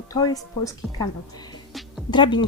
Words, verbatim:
To jest polski kanał. Drabinki